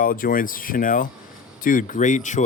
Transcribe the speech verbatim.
Joins Chanel. Dude, great choice.